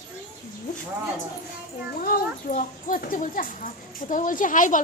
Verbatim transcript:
Wow blog করতে বলছে, কোথাও বলছে হাই বল।